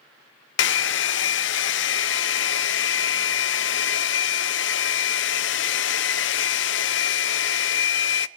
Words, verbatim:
(no speech)